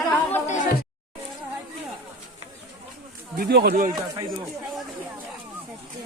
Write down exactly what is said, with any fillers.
video কৰিব এটা চাই দিও